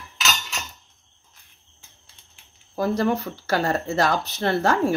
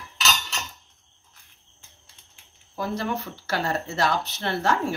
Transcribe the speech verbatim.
கொஞ்சமாக food colour, இது optional தான். நீங்கள்